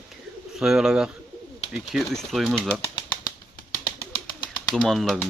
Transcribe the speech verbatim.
Soy olarak iki üç soyumuz var. Dumanlarımız.